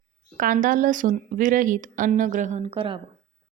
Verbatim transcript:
कांदा लसूण विरहित अन्न ग्रहण करावं